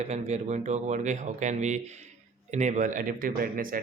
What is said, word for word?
And we are going to talk about how can we enable adaptive brightness at